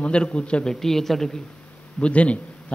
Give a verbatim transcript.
ముందర కూర్చోబెట్టి ఇతడికి బుద్ధిని